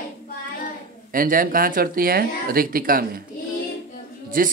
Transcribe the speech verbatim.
Enzyme कहाँ छोड़ती है? रिक्तिका में। जिस